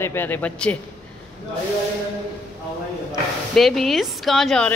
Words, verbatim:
प्यारे बच्चे बेबीज कहाँ जा रहे